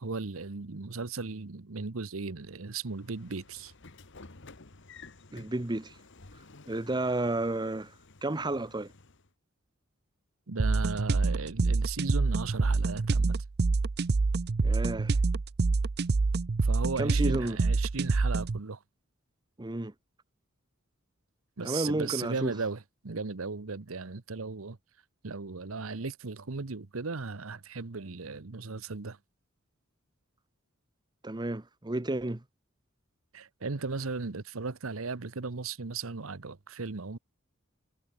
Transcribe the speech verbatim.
هو ال- المسلسل من جزئين اسمه البيت بيتي. البيت بيتي ده كام حلقة طيب؟ ده ال- السيزون عشر حلقات عامة. ياه. فهو كام عشرين سيزون؟ عشرين حلقة كلهم. مم. تمام، بس ممكن بس جامد اشوف. أوي، جامد أوي بجد. يعني انت لو لو لو عليك في الكوميدي وكده هتحب ال- المسلسل ده. تمام، وايه تاني؟ انت مثلا اتفرجت على ايه قبل كده مصري مثلا وعجبك فيلم او